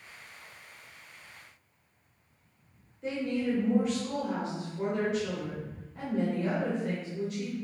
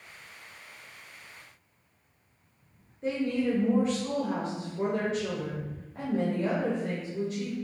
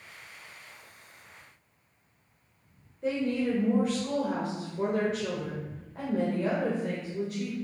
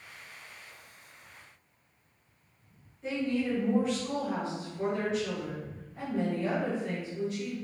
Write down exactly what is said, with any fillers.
They needed more schoolhouses for their children and many other things which he